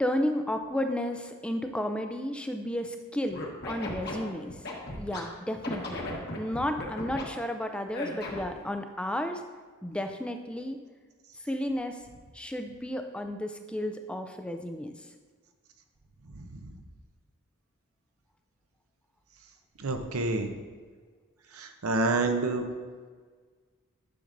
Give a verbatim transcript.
Turning awkwardness into comedy should be a skill on resumes. Yeah, definitely. Not, I'm not sure about others, but yeah, on ours, definitely silliness should be on the skills of resumes. Okay. And uh,